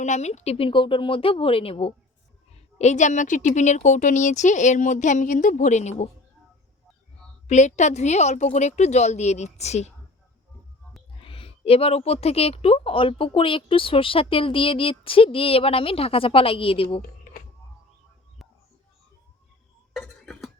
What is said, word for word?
আমি টিফিন কৌটোর মধ্যে ভরে নেব। এই যে আমি একটি টিফিনের কৌটো নিয়েছি, এর মধ্যে আমি কিন্তু ভরে নেব। প্লেটটা ধুয়ে অল্প করে একটু জল দিয়ে দিচ্ছি। এবার ওপর থেকে একটু অল্প করে একটু সরষের তেল দিয়ে দিচ্ছি, দিয়ে এবার আমি ঢাকা চাপা লাগিয়ে দেব।